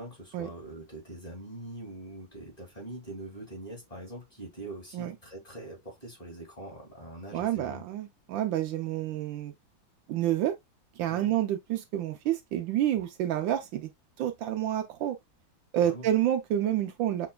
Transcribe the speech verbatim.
que ce soit, Oui. heu, tes tes amis ou tes ta famille, tes neveux, tes nièces, par exemple, qui étaient aussi Ouais. très, très portés sur les écrans à un âge Ouais, assez jeune? bah, ouais. Ouais, bah, j'ai mon neveu qui a un Ouais. an de plus que mon fils et lui, où c'est l'inverse, il est totalement accro. Heu, Ah oui? tellement que même une fois on l'a